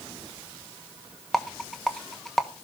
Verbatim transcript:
(no speech)